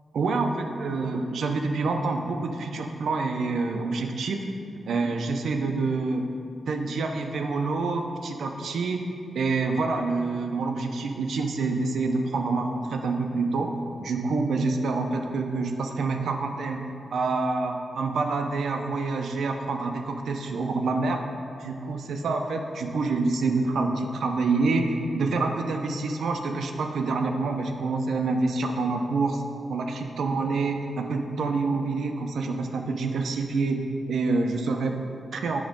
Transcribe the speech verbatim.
Ouais, en fait, heu, j'avais depuis longtemps beaucoup de futurs plans et heu, objectifs. Heu, j'essaie de de de d'y arriver mollo, petit à petit et voilà, le mon objectif ultime, c'est d'essayer de prendre ma retraite un peu plus tôt. Du coup, bah, j'espère en fait que que je passerai ma quarantaine à à me balader, à voyager, à prendre des cocktails sur au bord de la mer. Du coup, c'est ça en fait. Du coup, j'ai essayé de tra d'y travailler, de faire un peu d'investissement. Je te cache pas que dernièrement, bah, j'ai commencé à m'investir dans la bourse, dans la crypto-monnaie, un peu dans l'immobilier, comme ça je reste un peu diversifié et euh, je serai prêt en